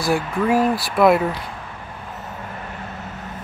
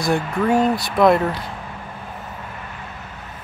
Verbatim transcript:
There's a green spider.